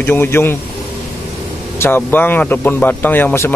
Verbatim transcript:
ujung-ujung cabang ataupun batang yang masih